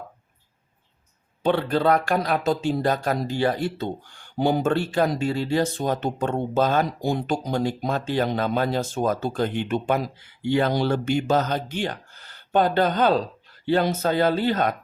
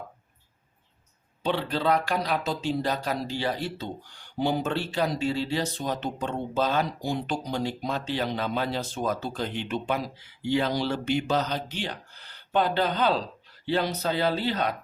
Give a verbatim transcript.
pergerakan atau tindakan dia itu memberikan diri dia suatu perubahan untuk menikmati yang namanya suatu kehidupan yang lebih bahagia. Padahal yang saya lihat